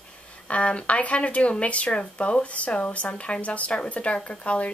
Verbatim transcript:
Um, I kind of do a mixture of both, so sometimes I'll start with the darker colors,